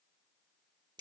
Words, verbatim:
(no speech)